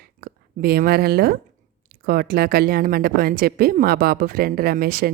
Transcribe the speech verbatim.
భీమవరంలో కోట్ల కళ్యాణ మండపం అని చెప్పి మా బాబు ఫ్రెండ్ రమేష్